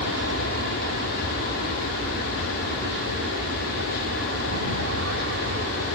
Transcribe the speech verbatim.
(no speech)